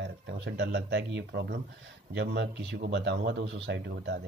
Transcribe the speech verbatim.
रखते हैं, उसे डर लगता है कि ये प्रॉब्लम जब मैं किसी को बताऊंगा तो उस सोसाइटी को बता दें।